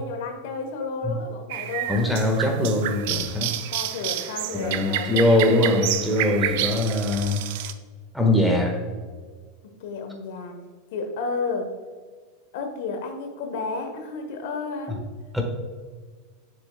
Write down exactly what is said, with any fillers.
Không sao, chấp luôn không được hết. Chưa vô đúng không? Chưa vô thì có uh, ông già. Ok, ông già. Chữ ơ. Ơ kìa anh như cô bé. Chữ ơ hả? Ơ.